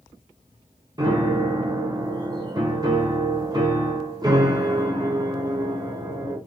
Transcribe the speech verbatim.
(no speech)